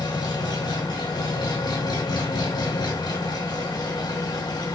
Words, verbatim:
(no speech)